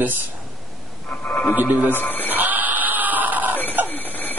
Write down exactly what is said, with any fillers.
This. We can do this.